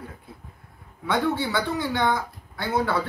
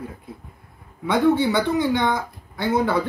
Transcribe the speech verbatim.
रखी मधुगी मतुंग इना